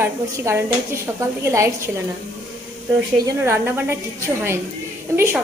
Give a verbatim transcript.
Start করছি, কারণটা হচ্ছে সকাল থেকে লাইট ছিল না, তো সেই জন্য রান্না বান্না কিচ্ছু হয়নি। এমনি